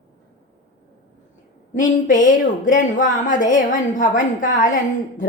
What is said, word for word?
നിൻ പേരുഗ്രൻ വാമദേവൻ ഭവൻ കാലൻ